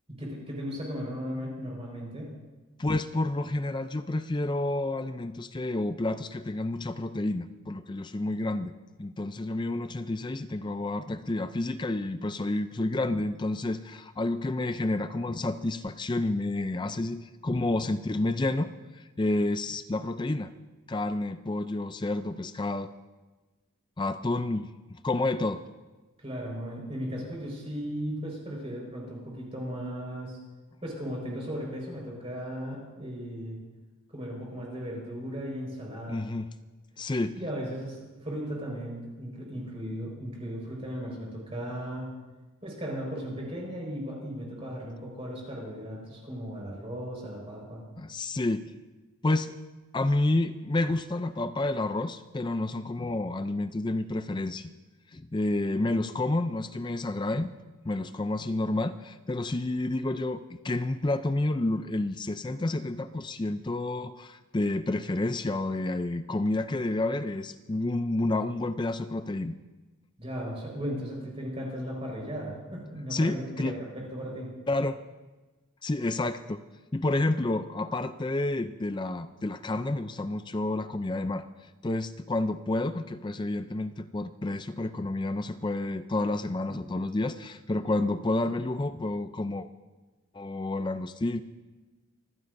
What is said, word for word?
¿Y qué te, qué te gusta comer normalme- normalmente? Pues por lo general yo prefiero alimentos que, o platos que tengan mucha proteína, por lo que yo soy muy grande. Entonces yo mido uno ochenta y seis y seis y tengo harta actividad física y pues soy, soy grande. Entonces algo que me genera como satisfacción y me hace como sentirme lleno es la proteína. Carne, pollo, cerdo, pescado, atún, como de todo. Claro, ¿no? En, en mi caso, pues yo sí, pues prefiero de pronto un poquito más, pues como tengo sobrepeso, me toca eh, comer un poco más de verdura y ensalada. Ujú. Sí, Y a veces fruta también, inclu- incluido, incluido fruta en el almuerzo. Me toca pescar una porción pequeña y, ba- y me toca bajarle un poco a los carbohidratos, como al arroz, a la papa. sí. Pues a mí me gusta la papa, el arroz, pero no son como alimentos de mi preferencia. Eh, me los como, no es que me desagraden, me los como así normal, pero sí digo yo que en un plato mío lo- el sesenta setenta por ciento de preferencia o de eh, comida que debe haber es un, una- un buen pedazo de proteína. Ya, o sea, uy, entonces a ti te encanta es la parrillada. Una Sí, parrilla quedaría perfecto para ti. claro. Sí, exacto. Y por ejemplo, aparte de, de la, de la carne, me gusta mucho la comida de mar. Entonces, cuando puedo, porque pues evidentemente por precio, por economía no se puede todas las semanas o todos los días, pero cuando puedo darme el lujo, puedo como o langostín